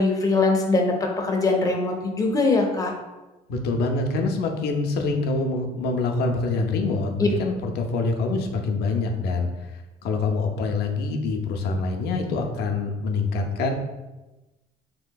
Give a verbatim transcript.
freelance dan dapat pekerjaan remote juga ya, Kak? Betul banget, karena semakin sering kamu me me melakukan pekerjaan remote, berarti Iya. kan portofolio kamu semakin banyak dan kalau kamu apply lagi di perusahaan lainnya itu akan meningkatkan